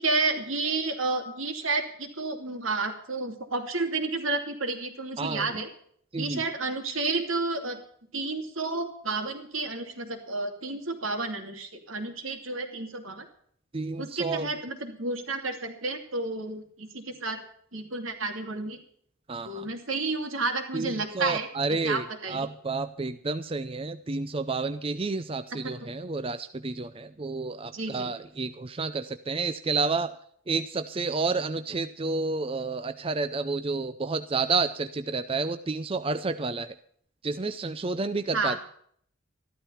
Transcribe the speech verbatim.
क्या ये अ, ये शायद ये तो उम, हाँ, तो ऑप्शंस देने की ज़रूरत नहीं पड़ेगी, तो मुझे हाँ, याद है। जी, ये जी। शायद अनुच्छेद अ, तीन सौ बावन के अनुश मतलब अ, तीन सौ बावन अनुच्छे अनुच्छेद जो है तीन सौ बावन, उसके तीन सौ। तहत मतलब घोषणा कर सकते हैं, तो इसी के साथ बिल्कुल मैं आगे बढ़ूँगी। हाँ, तो हाँ। मैं सही हूँ जहाँ तक मुझे तीन सौ। लगता है, अरे, वैसे आप बताइए। आप आप एकदम सही हैं। तीन सौ बावन के ही हिसाब से जो है वो राष्ट्रपति जो है वो जी, आपका जी। ये घोषणा कर सकते हैं। इसके अलावा एक सबसे और अनुच्छेद जो अ, अच्छा रहता है, वो जो बहुत ज्यादा चर्चित रहता है, वो तीन सौ अड़सठ वाला है, जिसमें संशोधन भी कर हाँ, पाते।